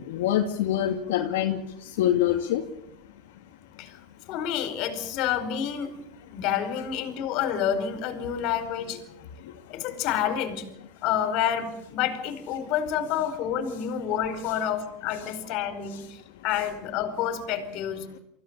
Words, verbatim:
What's your current soul nurture? For me, it's uh, been delving into a learning a new language. It's a challenge, uh, where but it opens up a whole new world for of understanding and uh, perspectives.